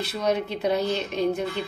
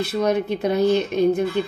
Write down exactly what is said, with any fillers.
ईश्वर की तरह ये एंजल की